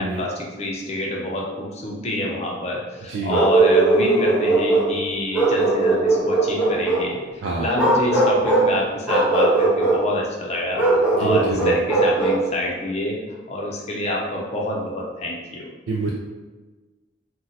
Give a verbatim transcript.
Plastic free state बहुत खूबसूरती है वहाँ पर जी। और उम्मीद करते हैं कि जल्द से जल्द इसको अचीव करेंगे। हाँ। फिलहाल मुझे इस टॉपिक पे आपके साथ बात करके बहुत अच्छा लगा जी, और जिस ज़रूर। तरीके से आपने इनसाइट दिए और उसके लिए आपका बहुत-बहुत थैंक यू। जी, मुझ